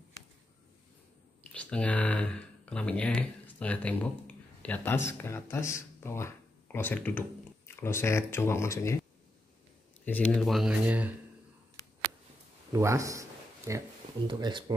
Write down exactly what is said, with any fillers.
setengah keramiknya, setengah tembok, di atas ke atas, bawah kloset duduk, kloset cowok maksudnya. Di sini ruangannya luas ya untuk eksplor.